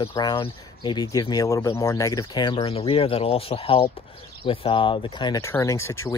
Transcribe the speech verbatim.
the ground, maybe give me a little bit more negative camber in the rear. That'll also help with uh, the kind of turning situation.